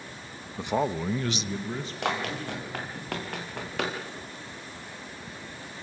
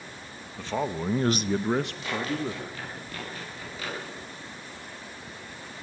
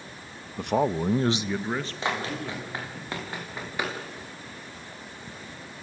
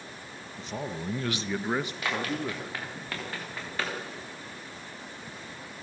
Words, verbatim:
The following is the address for delivery.